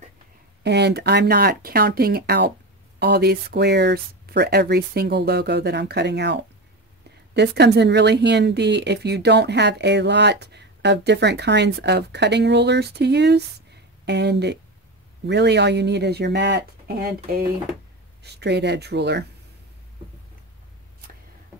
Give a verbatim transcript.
And I'm not counting out all these squares for every single logo that I'm cutting out. This comes in really handy if you don't have a lot of different kinds of cutting rulers to use, and really all you need is your mat and a straight edge ruler.